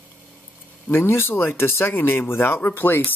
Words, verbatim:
Then you select the second name without replace